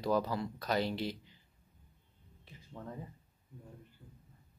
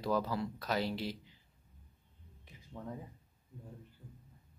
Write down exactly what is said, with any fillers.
तो अब हम खाएंगे, क्या माना गया,